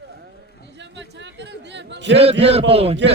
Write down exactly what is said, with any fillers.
Gel diğer balon gel.